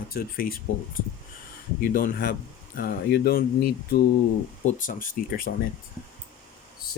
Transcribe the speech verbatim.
to Facebook. You don't have uh, you don't need to put some stickers on it.